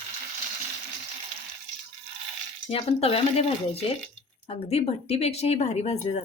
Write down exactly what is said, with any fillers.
हे आपण तव्यामध्ये भाजायचे. अगदी भट्टीपेक्षाही भारी भाजले जातात.